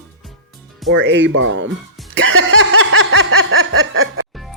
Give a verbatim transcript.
or A-bomb.